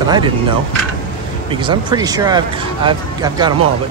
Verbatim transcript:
that I didn't know, because I'm pretty sure I've I've I've got them all, but